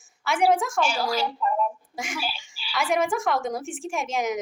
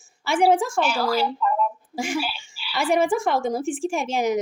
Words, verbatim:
Azərbaycan xalqının Azərbaycan xalqının fiziki tərbiyə ənənələri